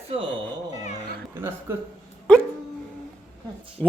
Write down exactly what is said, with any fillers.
끝났어. 끝났어 끝. 끝. 그렇지.